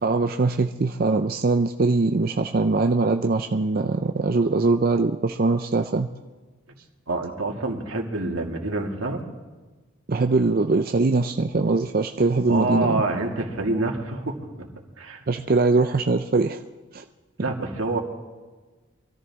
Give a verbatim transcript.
اه برشلونة فيها كتير فعلا، بس أنا بالنسبة لي مش عشان معانا على قد ما عشان آه، أزور أزور بقى برشلونة نفسها، فاهم. اه انت اصلا بتحب المدينه نفسها. بحب ال- الفريق نفسه يعني، فاهم قصدي، فعشان كده بحب المدينة اه يعني. انت الفريق نفسه. عشان كده عايز أروح عشان الفريق. لا بس هو